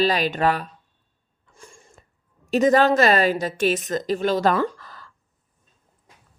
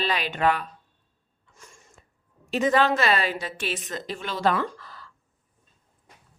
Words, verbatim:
ஆயிடுறா. இதுதாங்க இந்த கேஸு. இவ்வளவுதான்.